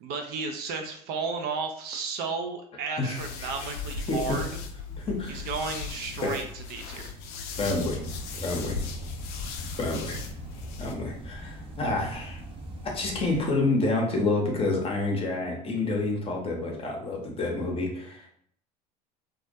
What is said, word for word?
but he has since fallen off so astronomically hard. He's going straight to D tier. Family, family, family, family. Ah, I just can't put him down too low because Iron Giant, even though he didn't talk that much, I love that movie.